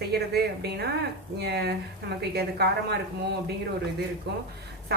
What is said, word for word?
செய்யறது அப்படின்னா நமக்கு இது காரமா இருக்குமோ அப்படிங்கிற ஒரு இது இருக்கும்.